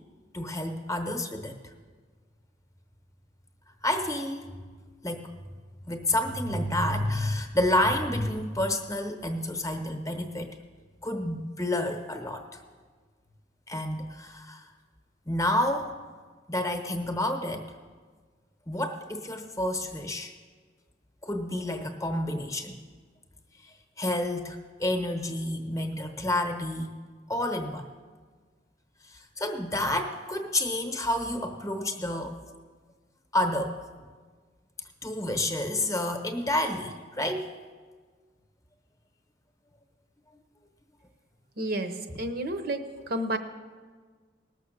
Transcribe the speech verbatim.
to help others with it. I feel like with something like that, the line between personal and societal benefit could blur a lot. And now that I think about it, what if your first wish could be like a combination? Health, energy, mental clarity, all in one. So that could change how you approach the other two wishes uh, entirely, right? Yes, and you know, like combine.